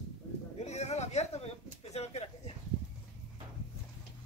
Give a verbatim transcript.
Yo le dije dejarla abierta, pero yo pensaba que era aquella.